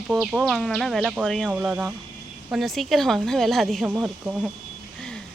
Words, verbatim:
போக போக வாங்கினோன்னா விலை குறையும், அவ்வளோதான். கொஞ்சம் சீக்கிரம் வாங்கினா விலை அதிகமாக இருக்கும்.